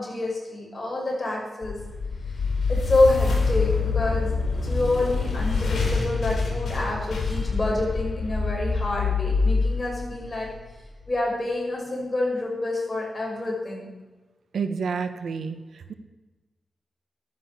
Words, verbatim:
G S T, all the taxes. It's so hectic because it's really unpredictable that food apps will teach budgeting in a very hard way, making us feel like we are paying a single rupees for everything. Exactly.